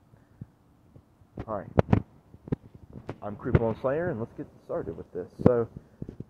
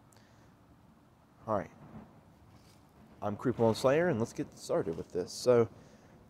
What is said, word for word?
Alright, I'm Creeper One Slayer, and let's get started with this. So,